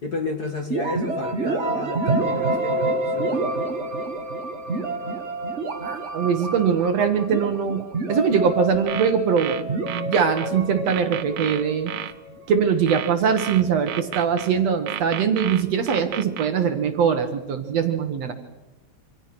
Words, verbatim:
Y pues mientras hacía eso, a veces cuando uno realmente no, no... Eso me llegó a pasar en un juego, pero ya sin ser tan R P G, de que me lo llegué a pasar sin saber qué estaba haciendo, dónde estaba yendo, y ni siquiera sabía que se pueden hacer mejoras, entonces ya se imaginará.